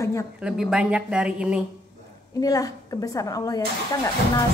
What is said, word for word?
banyak, lebih banyak dari ini. Inilah kebesaran Allah ya, kita nggak kenal